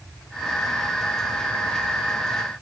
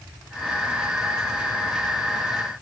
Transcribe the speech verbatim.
(no speech)